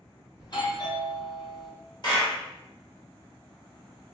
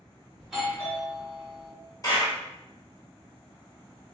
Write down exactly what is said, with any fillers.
(no speech)